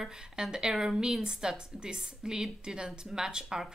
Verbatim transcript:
and the error means that this lead didn't match our